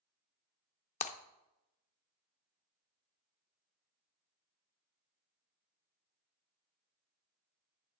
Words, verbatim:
(no speech)